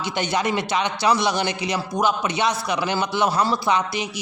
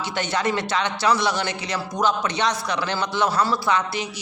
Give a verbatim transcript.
की तैयारी में चार चांद लगाने के लिए हम पूरा प्रयास कर रहे हैं। मतलब हम चाहते हैं कि